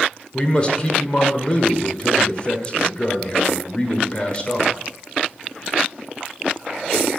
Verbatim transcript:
We must keep him on the move until the effects of the drug have really passed off.